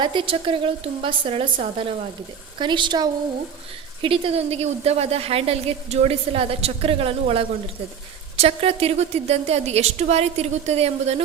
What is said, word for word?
ಅಳತೆ ಚಕ್ರಗಳು ತುಂಬ ಸರಳ ಸಾಧನವಾಗಿದೆ. ಕನಿಷ್ಠ ಅವು ಹಿಡಿತದೊಂದಿಗೆ ಉದ್ದವಾದ ಹ್ಯಾಂಡಲ್ಗೆ ಜೋಡಿಸಲಾದ ಚಕ್ರಗಳನ್ನು ಒಳಗೊಂಡಿರುತ್ತದೆ. ಚಕ್ರ ತಿರುಗುತ್ತಿದ್ದಂತೆ ಅದು ಎಷ್ಟು ಬಾರಿ ತಿರುಗುತ್ತದೆ ಎಂಬುದನ್ನು